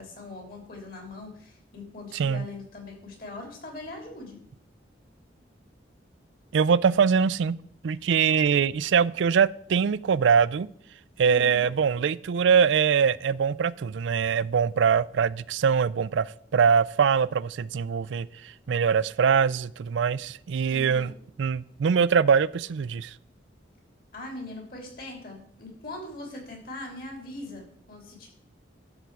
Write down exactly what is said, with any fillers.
ou alguma coisa na mão, enquanto estiver Sim. lendo também com os teóricos, talvez ele ajude. Eu vou estar fazendo sim, porque isso é algo que eu já tenho me cobrado. É, Uhum. bom, leitura é, é bom para tudo, né? É bom para para dicção, é bom para para fala, para você desenvolver melhor as frases e tudo mais. E Uhum. hum, no meu trabalho eu preciso disso. Ah, menino, pois tenta. E quando você tentar, me avisa. Quando se